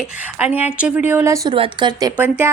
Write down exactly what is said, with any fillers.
आणि आजच्या व्हिडिओला सुरुवात करते, पण त्या